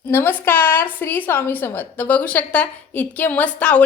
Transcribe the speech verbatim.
नमस्कार, श्री स्वामी समर्थ. तर बघू शकता इतके मस्त आवळे